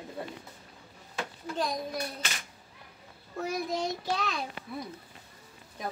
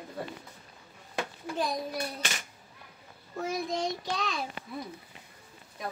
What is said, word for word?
We'll take care. Hmm.